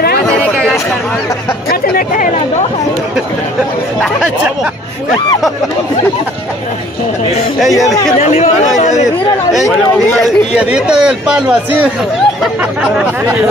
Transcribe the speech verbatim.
Va a tener que agachar. Va a tener que hacer las dos. Y edita el palo así.